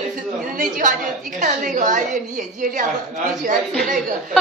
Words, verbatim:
你的那句话就一看到那个，哎呀，你眼睛就亮了，你喜欢吃那个。